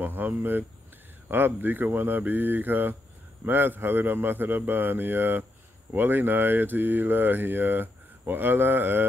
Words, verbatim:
محمد عبدك ونبيك مظهر المثل بانيا ولناية إلهية وعلى